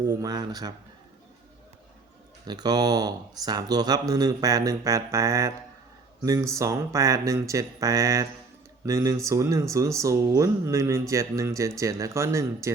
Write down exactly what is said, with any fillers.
คู่มากนะครับแล้วก็สามตัวครับหนึ่งหนึ่งแปด หนึ่งแปดแปด หนึ่งสองแปด หนึ่งเจ็ดแปด หนึ่งหนึ่งศูนย์ หนึ่งศูนย์ศูนย์ หนึ่งหนึ่งเจ็ด หนึ่งเจ็ดเจ็ดแล้วก็หนึ่งเจ็ด